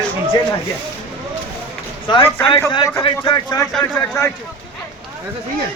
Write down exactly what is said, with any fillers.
Side side side side side side side side ऐसा सही है।